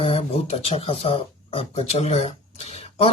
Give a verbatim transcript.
बहुत अच्छा खासा आपका चल रहा है। और